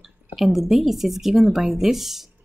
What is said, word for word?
and the base is given by this